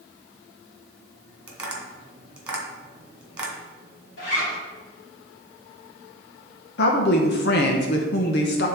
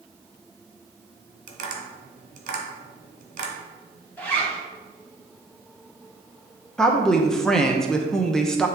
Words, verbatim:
Probably friends with whom they stopped